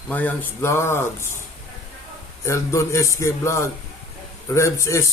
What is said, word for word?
Mayans Vlogs, Eldon S K Vlog, Rebs S